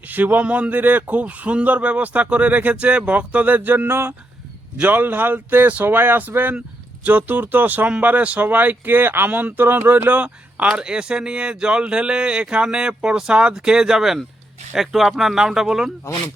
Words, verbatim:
শিব মন্দিরে খুব সুন্দর ব্যবস্থা করে রেখেছে ভক্তদের জন্য। জল ঢালতে সবাই আসবেন। চতুর্থ সোমবারে সবাইকে আমন্ত্রণ রইল। আর এসে নিয়ে জল ঢেলে এখানে প্রসাদ খেয়ে যাবেন। একটু আপনার নামটা বলুন।